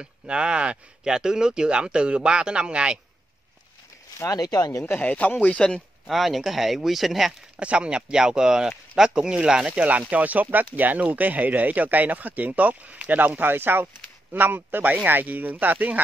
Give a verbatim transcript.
Đó, và tưới nước giữ ẩm từ ba tới năm ngày. Đó, để cho những cái hệ thống vi sinh, à, những cái hệ vi sinh ha, nó xâm nhập vào đất, cũng như là nó cho làm cho xốp đất và nuôi cái hệ rễ cho cây nó phát triển tốt. Và đồng thời sau năm tới bảy ngày thì chúng ta tiến hành